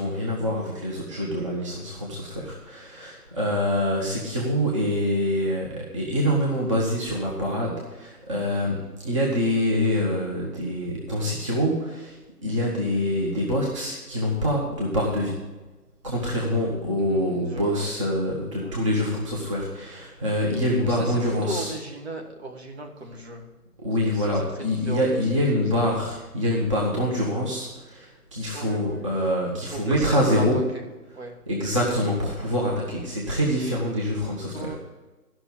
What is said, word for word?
rien à voir avec les autres jeux de la licence From Software. Euh, Sekiro est, est énormément basé sur la parade. Euh, il y a des, euh, des... Dans Sekiro, il y a des, des boss qui n'ont pas de barre de vie, contrairement aux boss euh, de tous les jeux From Software. Euh, il y a une barre d'endurance. Original, original comme jeu. Oui, voilà. Il y, a, il y a une barre, il y a une barre d'endurance qu'il faut, euh, qu'il faut mettre à zéro. Ouais. Exactement, pour pouvoir attaquer. C'est très différent des jeux From Software.